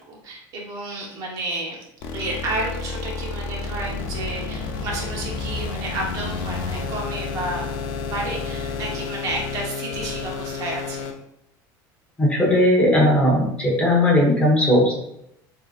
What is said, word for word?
এবং মানে এর আয়ের উৎসটা কি মানে ধরেন যে মাসে, মাসে কি মানে আপ ডাউন হয়? মানে কমে বা বাড়ে? নাকি মানে একটা স্থিতিশীল অবস্থায় আছে? আসলে আ যেটা আমার ইনকাম সোর্স